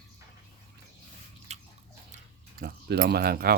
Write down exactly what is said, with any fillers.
พี่น้องมาทานข้าว